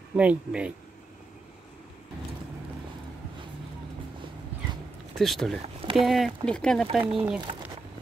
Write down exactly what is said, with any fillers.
Bem, bem. Ты что ли? Да, легко на помине.